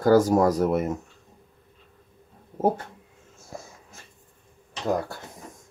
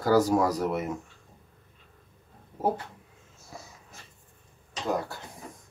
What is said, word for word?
размазываем. Оп. Так.